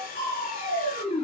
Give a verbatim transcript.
(no speech)